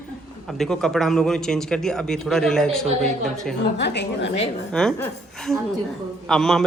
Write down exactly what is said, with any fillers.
अब देखो कपड़ा हम लोगों ने चेंज कर दिया, अब ये थोड़ा रिलैक्स हो गई एकदम से। हाँ अम्मा